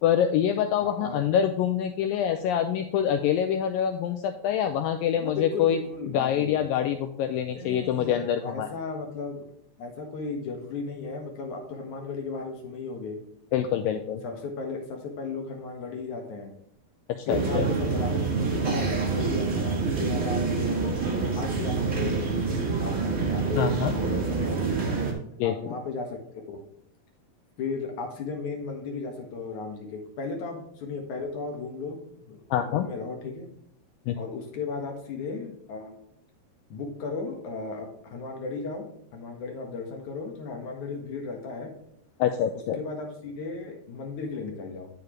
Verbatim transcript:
पर ये बताओ हाँ, वहां हाँ। अंदर घूमने के लिए ऐसे आदमी खुद अकेले भी हर जगह घूम सकता है, या वहां के लिए हाँ मुझे बिल्कुल कोई बिल्कुल। गाइड या गाड़ी बुक कर लेनी चाहिए जो मुझे अंदर नहीं घुमाए? ऐसा मतलब ऐसा कोई जरूरी नहीं है। मतलब आप तो हनुमानगढ़ी के बारे में सुने ही होंगे। बिल्कुल बिल्कुल। सबसे पहले सबसे पहले लोग हनुमानगढ़ी ही जाते हैं। अच्छा कई अच्छा। सालों से चला है हनुमानगढ़ी हनुमानगढ़ी के द्वारा जो आज क्या होते हैं हाँ हाँ। पुराने समय से। जी आप जी। वहाँ पे जा सकते हो। फिर आप सीधे मेन मंदिर भी जा सकते हो राम जी के। पहले तो आप सुनिए, पहले तो आप घूम लो, हाँ वन हाँ। में रहो, ठीक है। हम्म, और उसके बाद आप सीधे बुक करो, अ, हनुमानगढ़ी जाओ। हनुमानगढ़ी में आप दर्शन करो, थोड़ा हनुमानगढ़ी में भीड़ रहता है। अच्छा अच्छा। उसके बाद आप सीधे मंदिर के लिए निकल जाओ।